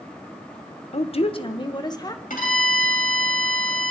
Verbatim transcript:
Oh, do tell me what has happened.